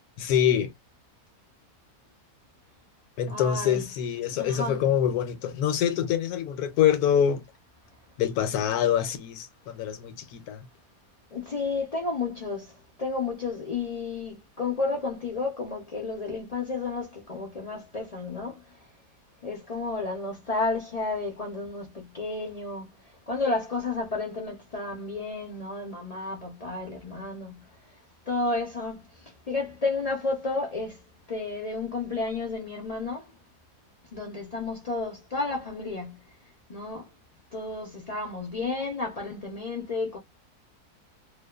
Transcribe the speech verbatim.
Sí, entonces Ay, sí, eso, eso fue ajá. como muy bonito. No sé, ¿tú tienes algún recuerdo del pasado, así, cuando eras muy chiquita? Sí, tengo muchos, tengo muchos y concuerdo contigo como que los de la infancia son los que como que más pesan, ¿no? Es como la nostalgia de cuando uno es pequeño, cuando las cosas aparentemente estaban bien, ¿no? El mamá, papá, el hermano, todo eso. Fíjate, tengo una foto este, de un cumpleaños de mi hermano donde estamos todos, toda la familia, ¿no? Todos estábamos bien, aparentemente,